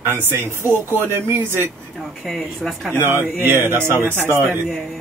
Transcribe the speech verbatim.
and saying folk on the music. Okay, so that's kind of you know, how it, yeah, yeah, that's yeah, how it that's started. How yeah, yeah.